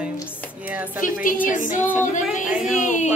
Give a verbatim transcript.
Yeah, fifteen years old, amazing.